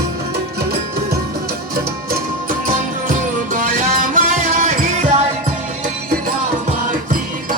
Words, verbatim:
(no speech)